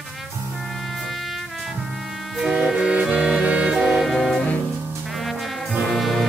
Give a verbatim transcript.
(no speech)